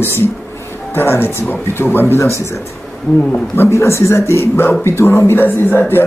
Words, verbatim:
aussi t'as un petit hôpital ambulance c'est ça ambulance c'est ça ba hôpital ambulance c'est ça